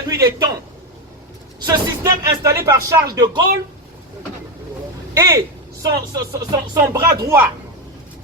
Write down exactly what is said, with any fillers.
depuis des temps. Ce système installé par Charles de Gaulle et son, son, son, son bras droit,